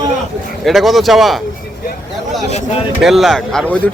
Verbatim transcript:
এটা কত চাওয়া? দেড় লাখ। আর ওই